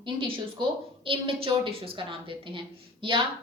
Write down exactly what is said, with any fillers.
इन tissues को immature tissues का नाम देते हैं या